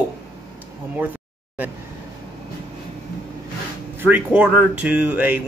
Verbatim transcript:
one more thing. Three quarter to a